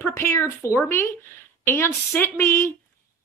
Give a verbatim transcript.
prepared for me and sent me